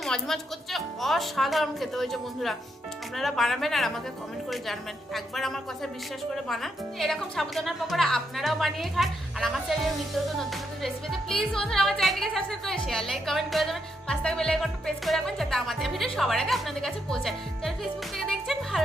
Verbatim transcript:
মজমজ করছে, অসাধারণ খেতে হয়েছে বন্ধুরা। আপনারা বানাবেন আর আমাকে কমেন্ট করে জানবেন, একবার আমার কথা বিশ্বাস করে বানান। এরকম সাবুদানার পকোড়া আপনারাও বানিয়ে খান। আর আমার চ্যানেলের নিত্য নতুন নতুন রেসিপিতে প্লিজ বন্ধুরা আমার চ্যানেলকে সাবস্ক্রাইব করে শেয়ার লাইক কমেন্ট করে দেবেন। পাঁচ টাকা বেল আইকনটা প্রেস করে রাখবেন যাতে আমাদের ভিডিও সবার আগে আপনাদের কাছে পৌঁছায়। যারা ফেসবুক থেকে দেখছেন ভালো